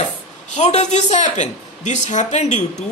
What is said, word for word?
How does this happen? This happened due to